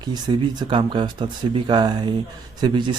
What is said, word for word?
की सेबीचं काम काय असतात, सेबी काय आहे, सेबीची